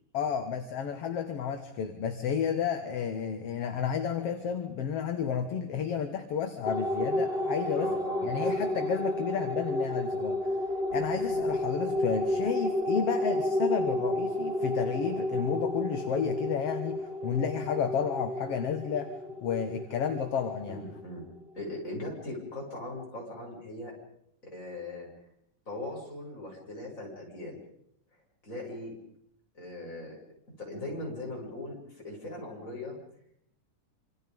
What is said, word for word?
اه بس انا لحد دلوقتي ما عملتش كده، بس هي ده آه، آه، انا أنا عايز اعمل كده بسبب ان انا عندي بناطيل هي من تحت واسعه بزياده، عايزه بس يعني هي حتى الجزمه الكبيره هتبان ان هي عايزه صغيره. انا عايز اسال حضرتك سؤال، شايف ايه بقى السبب الرئيسي في تغيير الموضه كل شويه كده يعني، ونلاقي حاجه طالعه وحاجه نازله والكلام ده طبعا يعني. مم. إجابتي قطعا قطعا هي آه، تواصل واختلاف الأجيال. تلاقي آه، د- دايما زي ما بنقول في الفئة العمرية